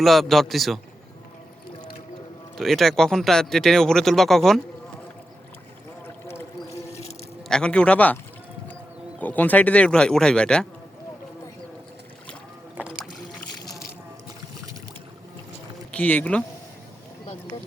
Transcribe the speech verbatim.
ধরতেছো তো এটা কখন টেনে উপরে তুলবা কখন? এখন কি উঠাবা? কোন সাইডে দিয়ে উঠাইবা এটা? কি এগুলো?